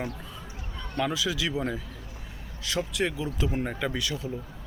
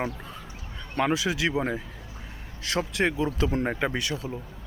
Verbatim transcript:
কারণ মানুষের জীবনে সবচেয়ে গুরুত্বপূর্ণ একটা বিষয় হলো